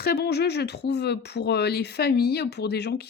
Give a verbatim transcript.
Très bon jeu, je trouve, pour, heu, les familles, pour des gens qui